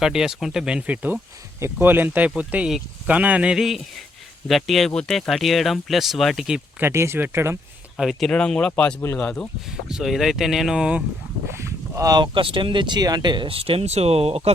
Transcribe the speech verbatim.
Cut చేసుకుంటే benefit. ఎక్కువ length అయిపోతే ఈ కణ అనేది గట్టిగా అయిపోతే కట్ చేయడం ప్లస్ వాటికి కట్ చేసి పెట్టడం అవి తినడం కూడా పాసిబుల్ కాదు. సో ఇదైతే నేను ఒక్క స్టెమ్ తెచ్చి అంటే స్టెమ్స్ ఒక